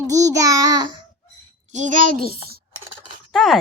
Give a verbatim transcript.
দিদা দিদা দিছি তাই